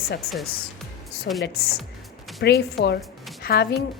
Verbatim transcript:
success. So let's pray for having